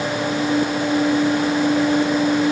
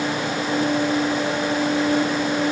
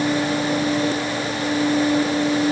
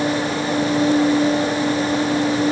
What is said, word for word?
(no speech)